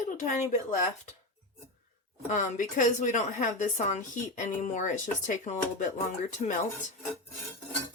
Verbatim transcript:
little tiny bit left. Um, because we don't have this on heat anymore, it's just taking a little bit longer to melt.